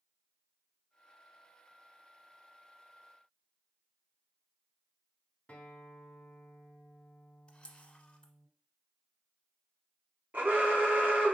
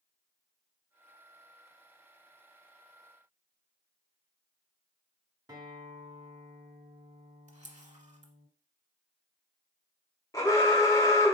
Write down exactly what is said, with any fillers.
(no speech)